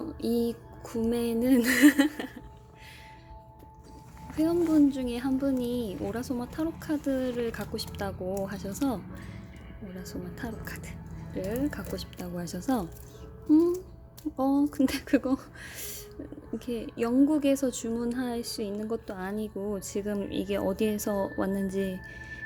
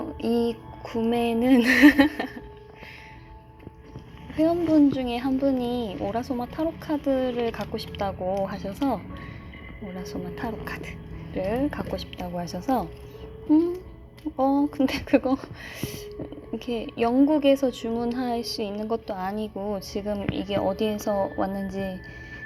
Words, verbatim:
이 구매는 회원분 중에 한 분이 오라소마 타로 카드를 갖고 싶다고 하셔서 오라소마 타로 카드를 갖고 싶다고 하셔서 음, 어 근데 그거 이렇게 영국에서 주문할 수 있는 것도 아니고 지금 이게 어디에서 왔는지